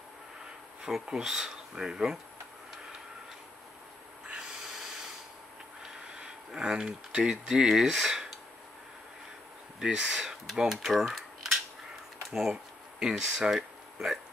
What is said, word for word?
Focus, there you go. And take this this bumper more inside like